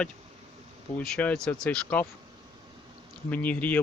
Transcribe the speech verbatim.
Получається, цей шкаф мені гріє